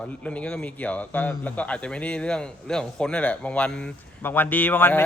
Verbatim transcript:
เรื่องนี้ก็มีเกี่ยวก็แล้วก็อาจจะไม่ได้เรื่องเรื่องของคนนั่นแหละบางวันบางวันดีบางวันไม่